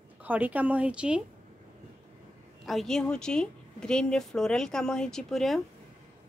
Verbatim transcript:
खड़ी काम होइची आ ये होची ग्रीन रे फ्लोरल काम होइची पूरा